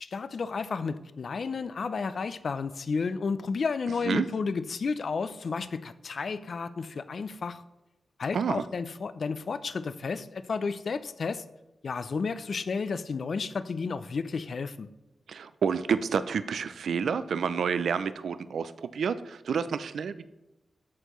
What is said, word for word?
Starte doch einfach mit kleinen, aber erreichbaren Zielen und probiere eine neue Mhm. Methode gezielt aus, zum Beispiel Karteikarten für einfach. Halte auch Ah, dein, For- deine Fortschritte fest, etwa durch Selbsttest. Ja, so merkst du schnell, dass die neuen Strategien auch wirklich helfen. und gibt es da typische Fehler, wenn man neue Lernmethoden ausprobiert, sodass man schnell